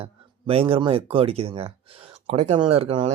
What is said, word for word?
பயங்கரமாக எக்கோ அடிக்குதுங்க. கொடைக்கானலில் இருக்கனால